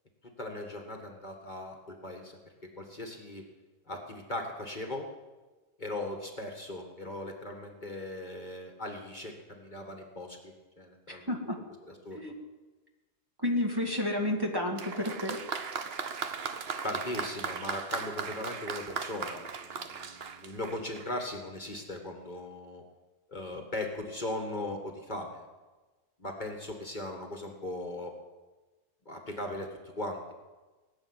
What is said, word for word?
E tutta la mia giornata è andata a quel paese, perché qualsiasi attività che facevo ero disperso, ero letteralmente Alice che camminava nei boschi, cioè letteralmente qualcosa di assurdo. Quindi influisce veramente tanto per te. Tantissimo, ma cambio completamente come persona. Il mio concentrarsi non esiste quando eh, pecco di sonno o di fame, ma penso che sia una cosa un po' applicabile a tutti quanti.